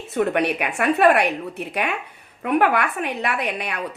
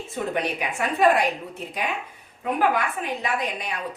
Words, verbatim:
சூடு பண்ணியிருக்கேன். Sunflower oil ஊற்றிருக்கேன். ரொம்ப வாசனை இல்லாத எண்ணெயாக ஊற்று